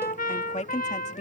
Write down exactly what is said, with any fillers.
I am quite content to be